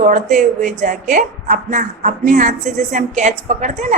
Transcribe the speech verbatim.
दौड़ते हुए जाके अपना अपने हाथ से जैसे हम कैच पकड़ते हैं ना